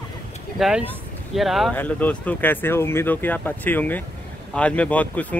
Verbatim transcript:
Guys ये रहा। Hello दोस्तों, कैसे हो? उम्मीद हो कि आप अच्छे होंगे। आज मैं बहुत खुश हूँ